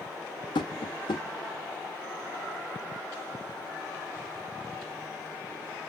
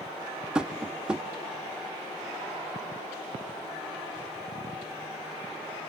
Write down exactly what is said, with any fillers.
(no speech)